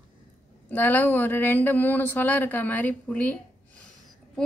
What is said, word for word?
இந்த அளவு ஒரு ரெண்டு மூணு சொலை இருக்க மாதிரி புளி